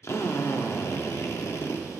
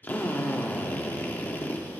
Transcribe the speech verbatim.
(no speech)